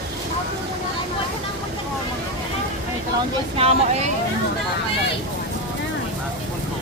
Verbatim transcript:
Ito lang guys nga mo eh.